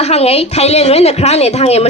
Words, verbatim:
hàng ấy Thái lên với là khá này thằng em